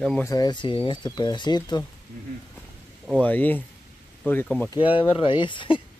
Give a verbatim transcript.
Vamos a ver si en este pedacito uh-huh. o ahí, porque como aquí debe haber raíz.